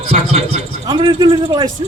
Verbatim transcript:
সাক্ষী আছে আমরা দিল্লিতে পালাইছি